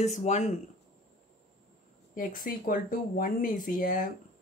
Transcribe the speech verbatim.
This one x equal to one is a